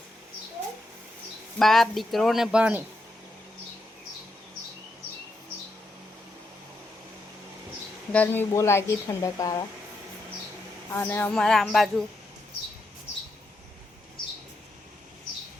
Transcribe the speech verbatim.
બાપ દીકરો ને ભાણી. ગરમી બહુ લાગી, ઠંડક વાળા. અને અમારા આમ બાજુ